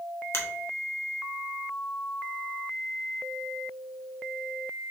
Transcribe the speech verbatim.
(no speech)